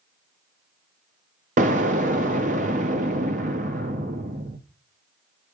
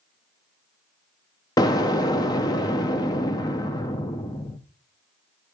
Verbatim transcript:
(no speech)